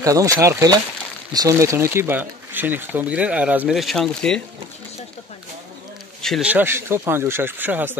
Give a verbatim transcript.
کدام شهر خیلی انسان میتونه که با شنی خطوم بگیره. ارزمیرش چند گفتی؟ چهل و شش تا پنجاه و شش هست.